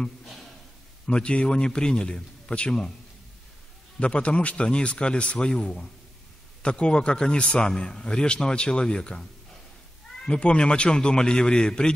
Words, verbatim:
но те его не приняли. Почему? Да потому что они искали своего, такого, как они сами, грешного человека. Мы помним, о чем думали евреи.